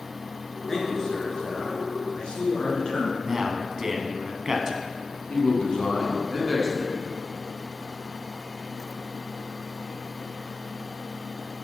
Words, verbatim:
Thank you, sir. Uh, I see you are determined. Now, Dan, I've got to. He will design and execute.